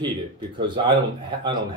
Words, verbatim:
repeat it because I don't, I don't